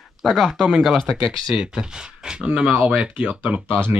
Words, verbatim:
Tää kahtoo minkälaista keksiitte. On nämä ovetkin ottanut taas niin